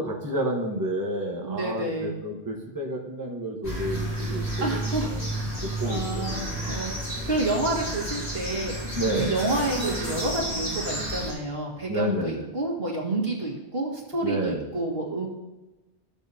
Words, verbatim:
같이 자랐는데 아 네네. 그 그 시대가 끝나는 걸 저도 되게 못 보고 있어요. 그럼 영화를 보실 때 그 네. 영화에도 여러 가지 요소가 있잖아요. 배경도 네네. 있고 뭐 연기도 있고 스토리도 네. 있고 뭐 음